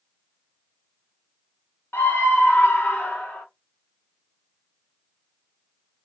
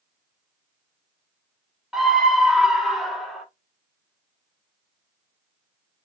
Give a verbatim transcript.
(no speech)